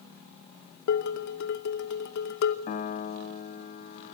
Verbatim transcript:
(no speech)